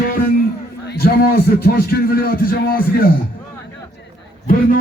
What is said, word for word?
jamoasi, Toshkent viloyati jamoasiga bir